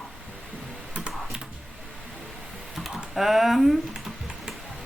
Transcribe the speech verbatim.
Ähm,